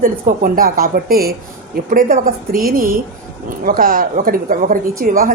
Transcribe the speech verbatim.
తెలుసుకోకుండా. కాబట్టి ఎప్పుడైతే ఒక స్త్రీని ఒక ఒకరి ఒకరికి ఇచ్చి వివాహం